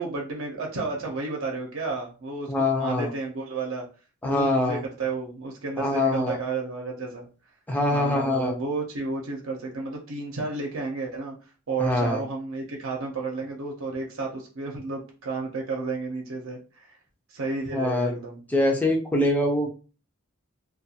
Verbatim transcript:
वो बर्थडे में, अच्छा अच्छा वही बता रहे हो क्या? वो उसको हाँ घुमा देते हाँ हैं गोल वाला, गोल से हाँ करता है वो, उसके अंदर हाँ से निकलता है हाँ कागज वागज जैसा। हाँ हाँ हाँ हाँ हाँ वो हाँ वो चीज वो चीज कर सकते हैं, मतलब तीन चार लेके आएंगे है ना। और चारों हाँ हम एक एक हाथ में पकड़ लेंगे दोस्त, और एक साथ उसके मतलब कान पे कर देंगे नीचे से। सही रहेगा हाँ, एकदम। जैसे ही खुलेगा वो